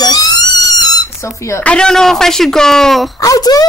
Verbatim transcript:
Sophia. I don't know oh. if I should go. I